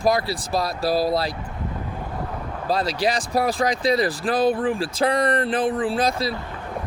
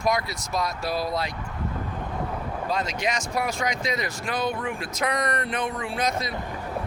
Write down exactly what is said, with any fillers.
Parking spot though, like by the gas pumps right there, there's no room to turn, no room, nothing.